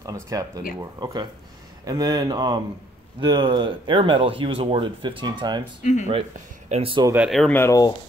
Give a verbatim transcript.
on his cap that yeah. he wore. Okay. And then um, the Air Medal, he was awarded fifteen times, mm-hmm. right? And so that Air Medal